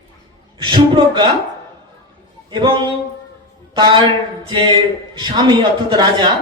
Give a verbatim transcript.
সুপ্রজ্ঞা এবং তার যে স্বামী অর্থাৎ রাজা